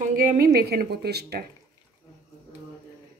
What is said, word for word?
সঙ্গে আমি মেখে নেব পেস্টটা।